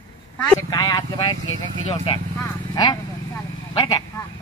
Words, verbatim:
काय आतल्या बाहेर घेऊन टाक बरं का.